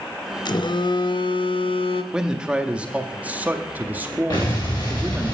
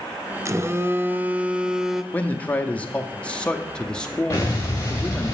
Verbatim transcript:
When the traders offered soap to the squaws, the women